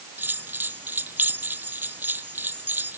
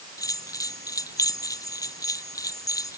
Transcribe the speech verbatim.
(no speech)